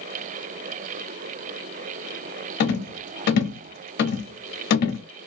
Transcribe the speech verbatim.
(no speech)